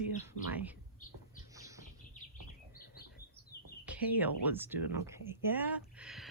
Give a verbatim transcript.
If my kale was doing okay. Yeah,